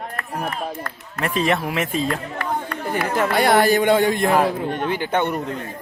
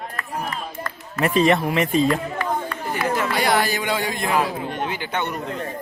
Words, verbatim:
Messi ya, mau Messi ya. Ayah, ayah boleh jadi. Jadi tak urus jadi.